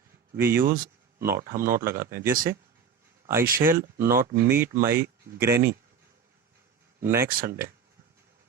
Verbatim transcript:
We use not, हम not लगाते हैं। जैसे आई shall not meet my granny next Sunday,